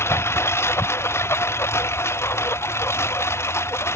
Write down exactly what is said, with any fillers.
(no speech)